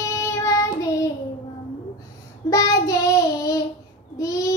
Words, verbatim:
देवं भजे।